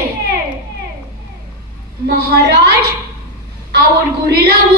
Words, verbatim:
Maharaj, our gorilla